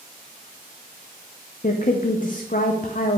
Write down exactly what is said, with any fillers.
There could be described piles